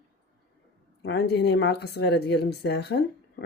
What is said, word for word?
وعندي هنا معلقة صغيرة ديال المساخن